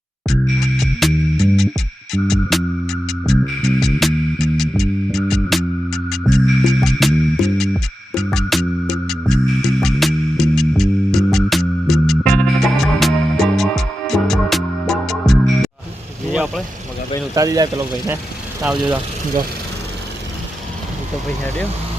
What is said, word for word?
આપણે મગા ભાઈ ઉતારી જાય પેલો ભાઈ ને આવજો જો તો ભાઈ હેડ્યો